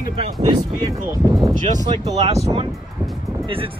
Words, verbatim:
About this vehicle, just like the last one, is it's